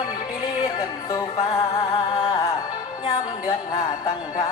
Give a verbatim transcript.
ปีเลี้ยงโซฟาย่ำเดือนห้าตั้งท่า